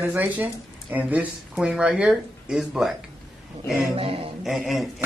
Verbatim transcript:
organization, and this queen right here is black. And, and, and, and